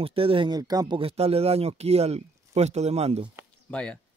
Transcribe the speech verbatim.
ustedes en el campo que está aledaño aquí al puesto de mando? Vaya,